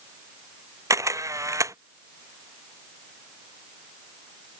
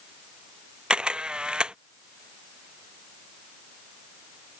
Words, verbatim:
(no speech)